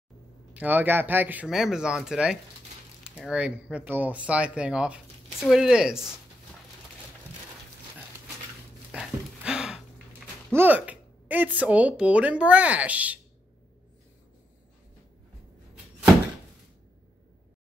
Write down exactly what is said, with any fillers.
Oh, I got a package from Amazon today. I already ripped the little side thing off. Let's see what it is. Look! It's Old Bold and Brash!